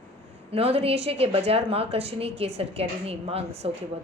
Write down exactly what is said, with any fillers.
નોંધનીય છે કે બજારમાં કચ્છની કેસર કેરીની માંગ સૌથી વધુ